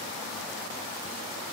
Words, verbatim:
(no speech)